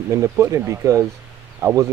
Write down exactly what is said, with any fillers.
in the pudding because I wasn't